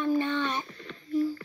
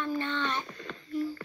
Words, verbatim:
I'm not.